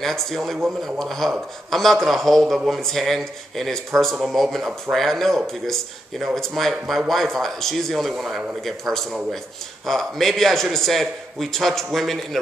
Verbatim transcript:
That's the only woman I want to hug. I'm not going to hold a woman's hand in his personal moment of prayer, no, because, you know, it's my, my wife. I, she's the only one I want to get personal with. Uh, maybe I should have said we touch women in the